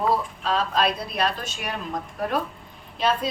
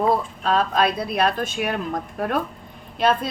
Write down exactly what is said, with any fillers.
तो आप आइदर या तो शेयर मत करो या फिर